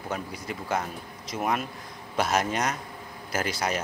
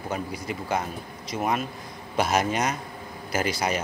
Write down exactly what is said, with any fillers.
bukan Bukit Duri, bukan, cuman bahannya dari saya.